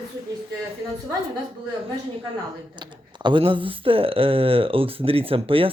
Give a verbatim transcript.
Відсутність фінансування, у нас були обмежені канали інтернету. А ви надасте е, олександрійцям пояснення?